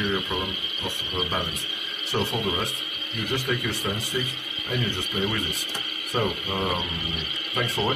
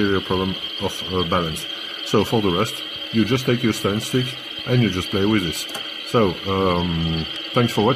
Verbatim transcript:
a problem of uh, balance. So for the rest, you just take your stand stick and you just play with this. So um, thanks for watching.